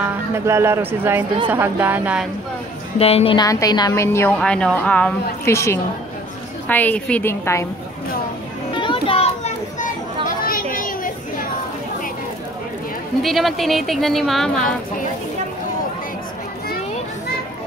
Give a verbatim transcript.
Uh, naglalaro si Zion dun sa hagdanan. Then inaantay namin yung ano um fishing. Ay, feeding time. Hindi naman tinitignan ni Mama.